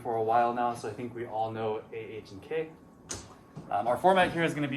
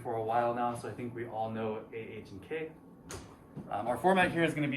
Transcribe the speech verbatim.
for a while now, so I think we all know A, H, and K. Um, our format here is going to be